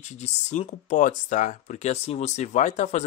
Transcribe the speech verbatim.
de cinco potes, tá? Porque assim você vai estar tá fazendo